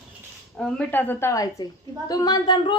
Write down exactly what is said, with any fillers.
मिठाचं तळायचंय. तुम्ही म्हणता रोज